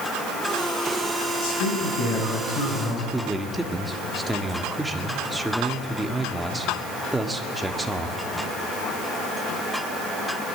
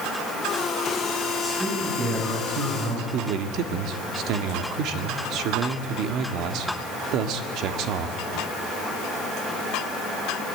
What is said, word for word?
Lady Tippins, standing on a cushion, surveying through the eyeglass, thus checks off.